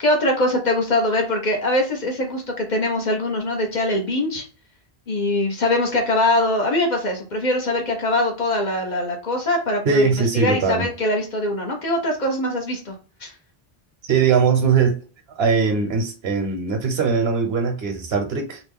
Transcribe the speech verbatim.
¿Qué otra cosa te ha gustado ver? Porque a veces ese gusto que tenemos algunos, ¿no? De echarle el binge y sabemos que ha acabado. A mí me pasa eso, prefiero saber que ha acabado toda la, la, la cosa para poder Sí, sí, sí, investigar y total. saber que la ha visto de uno, ¿no? ¿Qué otras cosas más has visto? Sí, digamos, no sé, en, en, en Netflix también hay una muy buena que es Star Trek.